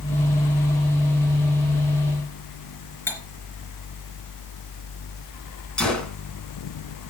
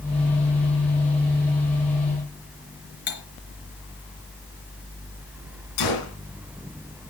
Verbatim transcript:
(no speech)